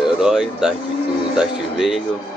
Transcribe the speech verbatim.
Herói, Darth, o Darth Vader.